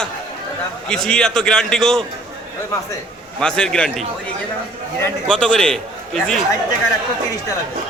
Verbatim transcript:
কিছু এত গ্যারান্টি গো? মাছের গ্যারান্টি কত করে কেজি?